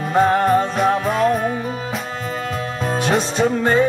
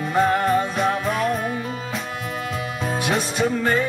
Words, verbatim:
miles I've roamed just to make